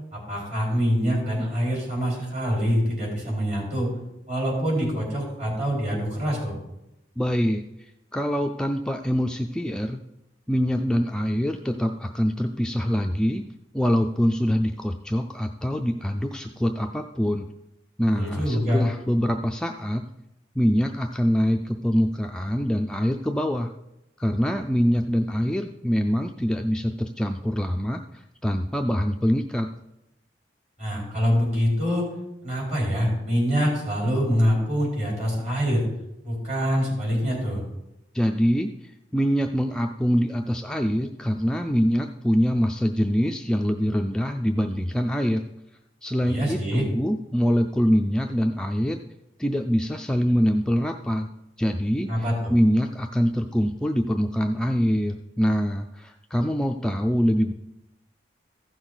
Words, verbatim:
Apakah minyak dan air sama sekali tidak bisa menyatu walaupun dikocok atau diaduk keras tuh? Baik, kalau tanpa emulsifier, minyak dan air tetap akan terpisah lagi walaupun sudah dikocok atau diaduk sekuat apapun. Iya Nah, juga. setelah beberapa saat, minyak akan naik ke permukaan dan air ke bawah. Karena minyak dan air memang tidak bisa tercampur lama tanpa bahan pengikat. Nah, kalau begitu, kenapa ya minyak selalu mengapung di atas air, bukan sebaliknya tuh? Jadi, minyak mengapung di atas air karena minyak punya massa jenis yang lebih rendah dibandingkan air. Selain Iya itu, sih. molekul minyak dan air tidak bisa saling menempel rapat. Jadi, Kenapa tuh? minyak akan terkumpul di permukaan air. Nah, kamu mau tahu lebih